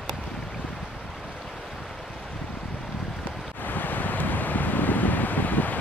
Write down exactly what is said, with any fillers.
(no speech)